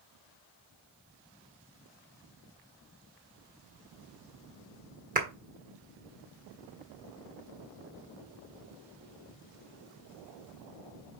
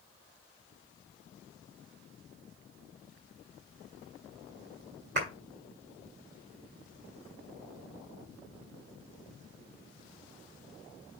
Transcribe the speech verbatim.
(no speech)